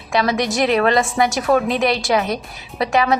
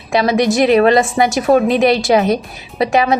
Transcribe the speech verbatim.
त्यामध्ये जिरे व लसणाची फोडणी द्यायची आहे व त्यामध्ये